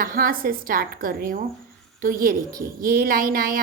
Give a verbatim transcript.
यहाँ से स्टार्ट कर रही हूँ तो ये देखिए ये लाइन आया,